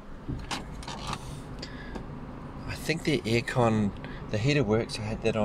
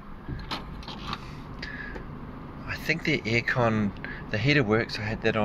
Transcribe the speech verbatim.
I think the aircon, the heater works. I had that on.